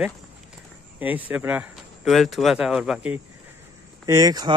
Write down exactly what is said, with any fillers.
यहीं से अपना ट्वेल्थ हुआ था और बाकी एक हाँ